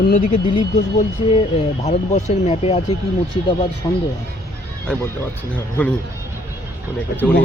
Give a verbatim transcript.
অন্যদিকে দিলীপ ঘোষ বলছে ভারতবর্ষের ম্যাপে আছে কি মুর্শিদাবাদ, সন্দেহ আছে। আমি বলতে পারছি না, উনি উনি